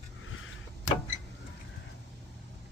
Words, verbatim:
(no speech)